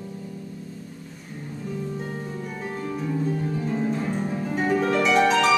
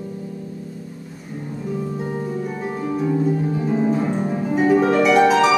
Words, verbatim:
(no speech)